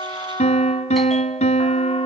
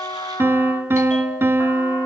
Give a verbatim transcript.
(no speech)